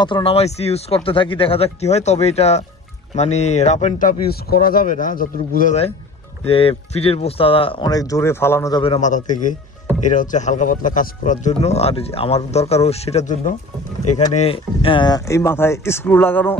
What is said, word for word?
মাত্র নামাইছি, ইউজ করতে থাকি, দেখা যাক কি হয়। তবে এটা মানে রাফ এন্ড টাফ ইউজ করা যাবে না, যতটুকু বোঝা যায় যে ফিডের বস্তা অনেক জোরে ফালানো যাবে না মাথা থেকে। এটা হচ্ছে হালকা পাতলা কাজ করার জন্য, আর আমার দরকারও সেটার জন্য। এখানে এই মাথায় স্ক্রু লাগানো